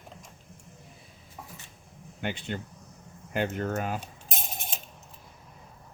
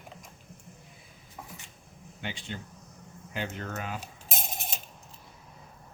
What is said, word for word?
Next you have your uh,